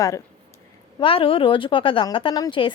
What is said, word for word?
వారు వారు రోజుకొక దొంగతనం చేసి